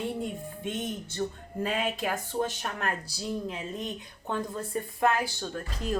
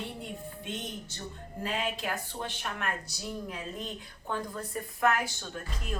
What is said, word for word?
mini vídeo, né, que é a sua chamadinha ali, quando você faz tudo aquilo,